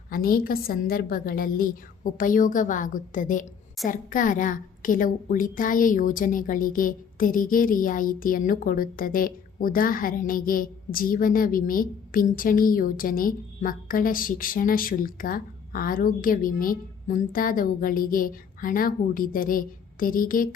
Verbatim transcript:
ಅನೇಕ ಸಂದರ್ಭಗಳಲ್ಲಿ ಉಪಯೋಗವಾಗುತ್ತದೆ. ಸರ್ಕಾರ ಕೆಲವು ಉಳಿತಾಯ ಯೋಜನೆಗಳಿಗೆ ತೆರಿಗೆ ರಿಯಾಯಿತಿಯನ್ನು ಕೊಡುತ್ತದೆ. ಉದಾಹರಣೆಗೆ ಜೀವನ ವಿಮೆ, ಪಿಂಚಣಿ ಯೋಜನೆ, ಮಕ್ಕಳ ಶಿಕ್ಷಣ ಶುಲ್ಕ, ಆರೋಗ್ಯ ವಿಮೆ ಮುಂತಾದವುಗಳಿಗೆ ಹಣ ಹೂಡಿದರೆ ತೆರಿಗೆ